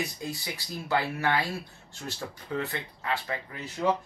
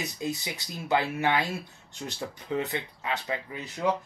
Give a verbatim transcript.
is a sixteen by nine, so it's the perfect aspect ratio.